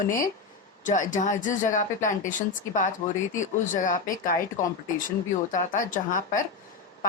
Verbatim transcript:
ने जहाँ जिस जगह पे प्लांटेशंस की बात हो रही थी उस जगह पे काइट कंपटीशन भी होता था, जहाँ पर